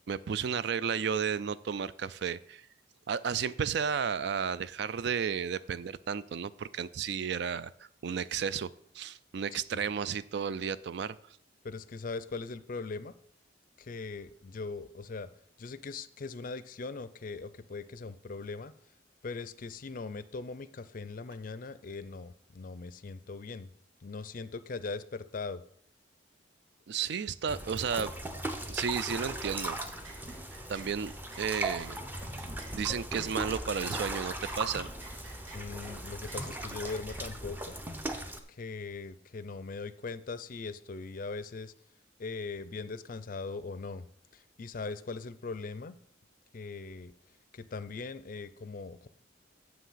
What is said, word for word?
Me puse una regla yo de no tomar café. A- así empecé a, a dejar de depender tanto, ¿no? Porque antes sí era un exceso, un extremo así todo el día tomar. Pero es que ¿sabes cuál es el problema? Que yo, o sea, yo sé que es, que es una adicción o que, o que puede que sea un problema, pero es que si no me tomo mi café en la mañana, eh, no, no me siento bien. No siento que haya despertado. Sí, está, o sea, sí, sí lo entiendo. También eh, dicen que es malo para el sueño, ¿no te pasa? Mm, lo que pasa es que yo duermo tan poco que, que no me doy cuenta si estoy a veces eh, bien descansado o no. ¿Y sabes cuál es el problema? Que, que también eh, como